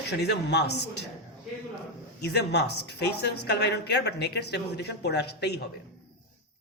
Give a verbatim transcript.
is a must. Is a must. Face and skull I don't care, but naked step visitation পরে আসতেই হবে।